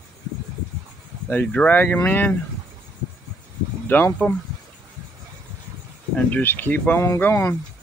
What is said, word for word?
They drag them in, dump them, and just keep on going.